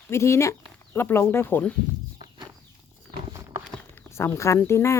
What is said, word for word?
วิธีเนี้ยรับรองได้ผลสำคัญที่หน้า